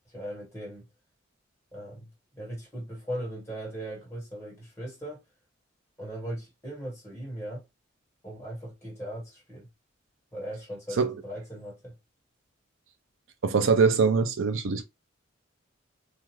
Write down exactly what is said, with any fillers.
Ich war mit dem äh, ja, richtig gut befreundet und der hat ja größere Geschwister. Und dann wollte ich immer zu ihm, ja, um einfach G T A zu spielen. Weil er es schon So, zwanzig dreizehn hatte. auf was hat er es damals? Erinnerst du dich?